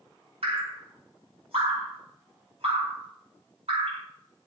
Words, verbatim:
(no speech)